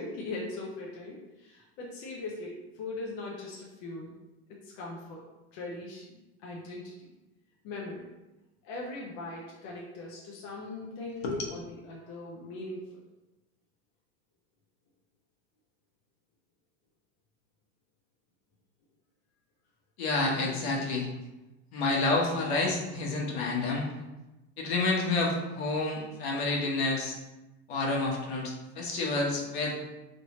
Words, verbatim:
Yeah, it's so fitting. But seriously, food is not just a fuel, it's comfort, tradition, identity, memory. Every bite connects us to something or the other meaningful. Yeah, exactly. My love for rice isn't random. It reminds me of home, family dinners, warm afternoons, festivals where